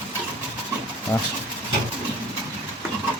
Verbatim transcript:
Ah.